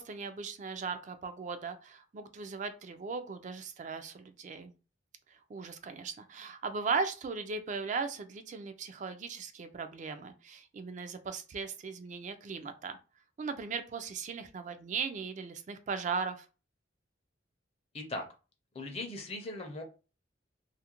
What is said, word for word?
необычная жаркая погода могут вызывать тревогу, даже стресс у людей. Ужас, конечно. А бывает, что у людей появляются длительные психологические проблемы именно из-за последствий изменения климата. Ну, например, после сильных наводнений или лесных пожаров. Итак, у людей действительно